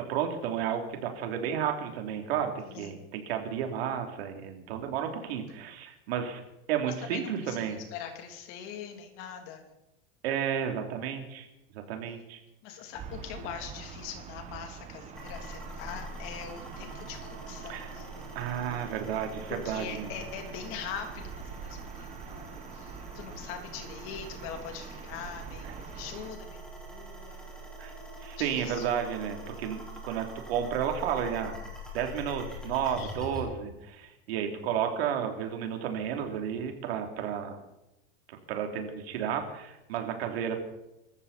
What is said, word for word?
pronto, então é algo que dá para fazer bem rápido também. Claro, tem que, tem que abrir a massa, então demora um pouquinho. Mas é muito Mas também simples não também. esperar crescer, nem nada. É, exatamente, exatamente. Mas sabe, o que eu acho difícil na massa caseira acertar é o tempo de cocção. Ah, verdade, verdade. Porque é, é bem rápido, mas tu não sabe direito, ela pode ficar meio enxuta, meio Sim, é verdade, né? Porque quando tu compra, ela fala, né? dez minutos, nove, doze. E aí tu coloca, às vezes, um minuto a menos ali para dar tempo de tirar. Mas na caseira,